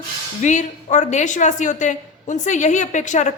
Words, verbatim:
वीर और देशवासियों से उनसे यही अपेक्षा रख